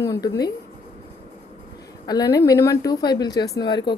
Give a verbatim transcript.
ఉంటుంది. అలానే minimum two five bill చేస్తున్న వారికి